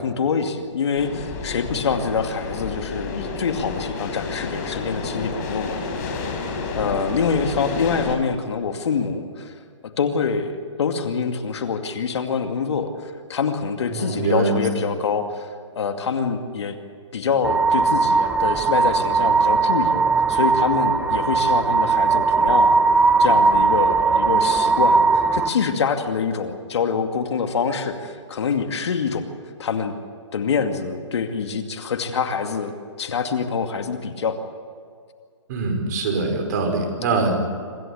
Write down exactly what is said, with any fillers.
更多一些，因为谁不希望自己的孩子就是以最好的形象展示给身边的亲戚朋友们？呃，另外一方，另外一方面，可能我父母都会都曾经从事过体育相关的工作，他们可能对自己的要求也比较高，呃，他们也比较对自己的外在形象比较注意，所以他们也会希望他们的孩子有同样这样的一个一个习惯。这既是家庭的一种交流沟通的方式，可能也是一种他们的面子，对，以及和其他孩子、其他亲戚朋友孩子的比较。嗯，是的，有道理。那